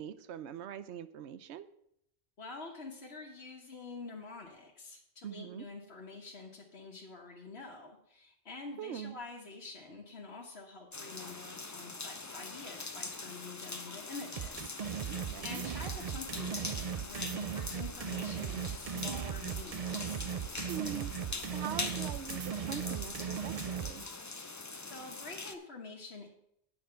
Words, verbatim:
techniques for memorizing information? Well, consider using mnemonics to link new Mm-hmm. information to things you already know. And Hmm. visualization can also help remember complex ideas by turning them into images. And try the chunky method, where you break information into smaller pieces. Hmm. So how do I use the chunking method effectively? So break information